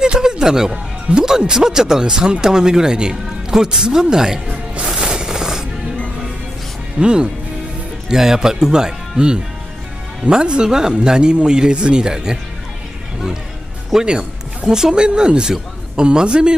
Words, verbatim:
食べてたのよ。喉に詰まっちゃったのよ、さんたまめぐらいに。これつまんない。うん。いや、やっぱうまい。うん。まずは何も入れずにだよね。うん。これね、細麺なんですよ。混ぜ麺